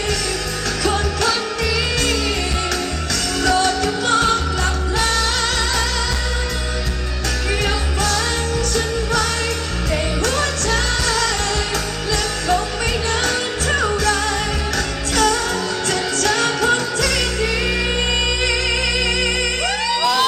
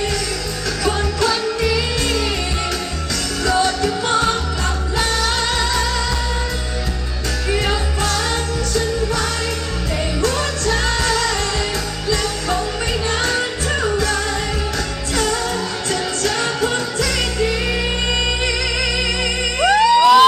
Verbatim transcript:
คนคนนี้โปรดอย่ามองกลับหลังอย่าฟังฉันไว้ในหัวใจและคงไม่นานเท่าไรเธอจะเจอคนที่ดี